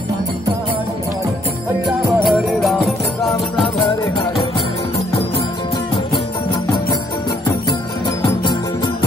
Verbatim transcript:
(no speech)